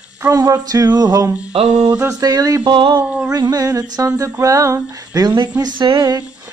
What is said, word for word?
From work to home, oh, those daily boring minutes underground, they'll make me sick.